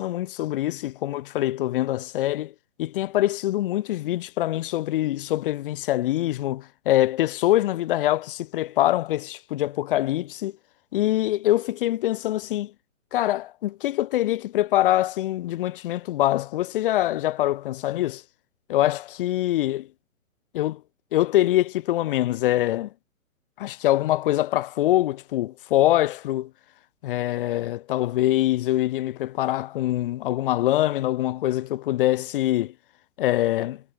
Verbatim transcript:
muito sobre isso e como eu te falei, tô vendo a série e tem aparecido muitos vídeos para mim sobre sobrevivencialismo, é, pessoas na vida real que se preparam para esse tipo de apocalipse e eu fiquei me pensando assim, cara, o que que eu teria que preparar assim de mantimento básico? Você já, já parou para pensar nisso? Eu acho que eu, eu teria que pelo menos é, acho que alguma coisa para fogo, tipo fósforo. É, talvez eu iria me preparar com alguma lâmina, alguma coisa que eu pudesse é,